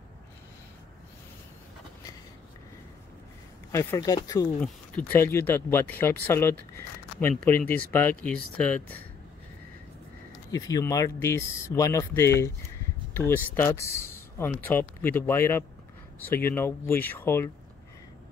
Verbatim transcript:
I forgot to to tell you that what helps a lot when putting this back is that if you mark this one of the two studs on top with the wire up, so you know which hole